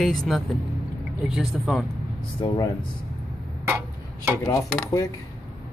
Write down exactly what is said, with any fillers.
It's nothing. It's just the phone. Still runs. Shake it off real quick.